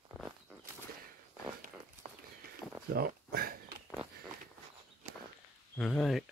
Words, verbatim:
So, all right.